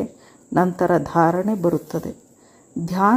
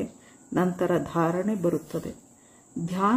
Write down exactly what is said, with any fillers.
ನಂತರ ಧಾರಣೆ ಬರುತ್ತದೆ. ಧ್ಯಾನ